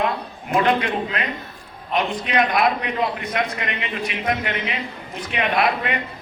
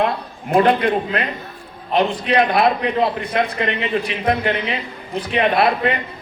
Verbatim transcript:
model के रूप में, और उसके आधार पे जो आप रिसर्च करेंगे, जो चिंतन करेंगे, उसके आधार पे